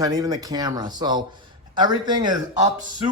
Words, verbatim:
and even the camera. So everything is up super